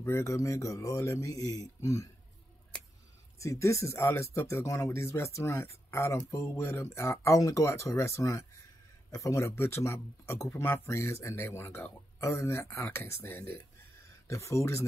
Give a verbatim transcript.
Bread good, me good. Lord, let me eat. Mm. See, this is all that stuff that's going on with these restaurants. I don't fool with them. I only go out to a restaurant if I'm with a bunch of my, a group of my friends and they want to go. Other than that, I can't stand it. The food is